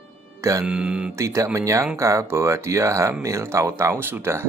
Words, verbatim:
dan tidak menyangka bahwa dia hamil, tahu-tahu sudah